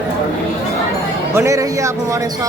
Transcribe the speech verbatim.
बने रहिए आप हमारे साथ।